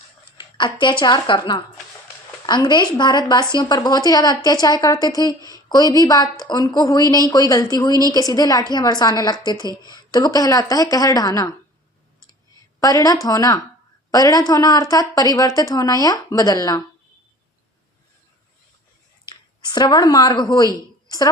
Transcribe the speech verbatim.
अत्याचार करना। अंग्रेज भारतवासियों पर बहुत ही ज़्यादा अत्याचार करते थे। कोई भी बात उनको हुई नहीं, कोई गलती हुई नहीं कि सीधे लाठियां बरसाने लगते थे, तो वो कहलाता है कहर ढाना। परिणत होना। परिणत होना अर्थात परिवर्तित होना या बदलना। श्रवण मार्ग होई।